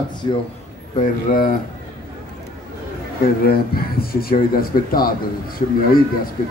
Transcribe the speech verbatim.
Ringrazio per, per se ci avete aspettato, se mi avete aspettato.